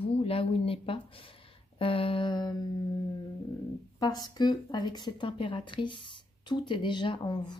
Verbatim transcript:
vous, là où il n'est pas. Euh, parce que avec cette impératrice, tout est déjà en vous.